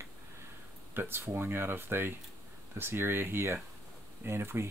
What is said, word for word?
bits falling out of the this area here. And if we